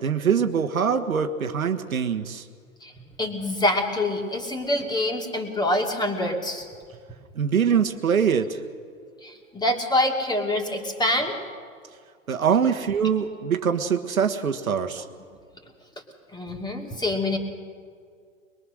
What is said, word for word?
The invisible hard work behind games. Exactly. A single game employs hundreds. Billions play it, That's why careers expand. but only few become successful stars. Mhm. Same in